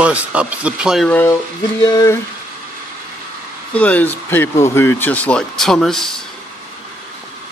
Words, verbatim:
Up the play rail video for those people who just like Thomas